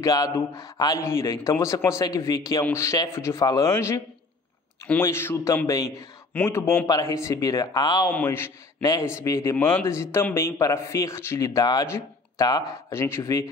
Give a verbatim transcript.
ligado à lira. Então você consegue ver que é um chefe de falange, um Exu também muito bom para receber almas, né, receber demandas e também para fertilidade, tá? A gente vê